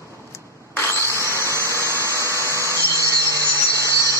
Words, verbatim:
(no speech)